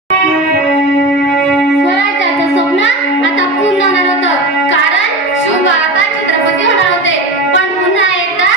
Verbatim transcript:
स्वराज्याचं स्वप्न आता पूर्ण होणार होतं, कारण शिवबा आता छत्रपती होणार होते. पण पुन्हा एकदा